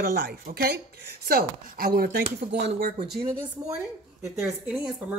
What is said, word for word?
life, okay? So I want to thank you for going to work with Gina this morning. If there's any inspiration